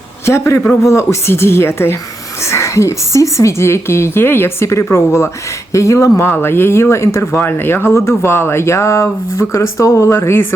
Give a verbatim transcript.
Я перепробувала усі дієти. Всі в світі, які є, я всі перепробувала. Я їла мало, я їла інтервально, я голодувала, я використовувала рис.